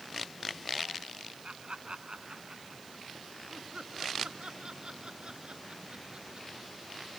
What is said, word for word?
(no speech)